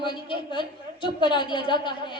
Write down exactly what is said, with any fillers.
वाली कहकर चुप करा दिया जाता है।